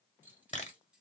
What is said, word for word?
(no speech)